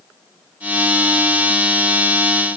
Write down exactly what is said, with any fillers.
(no speech)